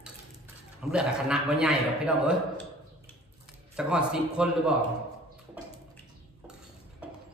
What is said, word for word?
มันเลือกคณะว่าใหญ่กับพี่น้องเอ้ยจะก่อนสิบคนหรือเปล่า